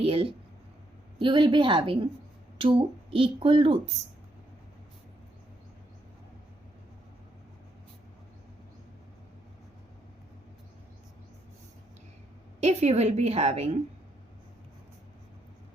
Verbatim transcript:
you will be having two equal roots. If you will be having